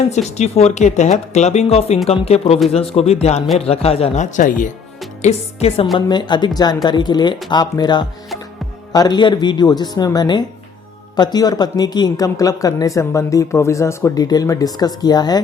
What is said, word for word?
Sixty four के तहत clubbing of income के प्रोविजंस को भी ध्यान में रखा जाना चाहिए। इसके संबंध में अधिक जानकारी के लिए आप मेरा अर्लियर वीडियो जिसमें मैंने पति और पत्नी की इनकम क्लब करने संबंधी प्रोविजंस को डिटेल में डिस्कस किया है